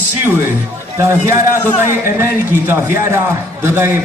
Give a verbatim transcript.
siły, ta wiara dodaje energii, ta wiara dodaje